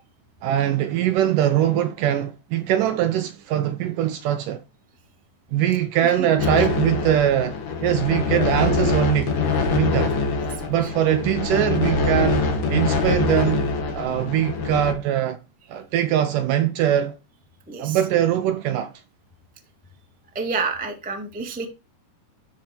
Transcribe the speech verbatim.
And even the robot can you cannot adjust for the people's structure. We can uh, type with uh, yes, we get answers only with them, but for a teacher we can inspire them. Uh, we got uh, uh, take as a mentor, uh, Yes. but a robot cannot. Yeah, I completely